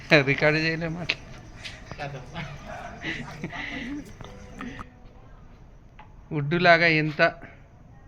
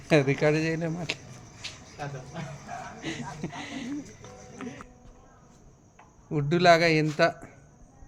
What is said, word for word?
record చేయలే మాట ఉడ్డులాగా ఎంత